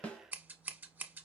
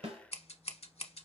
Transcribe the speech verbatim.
(no speech)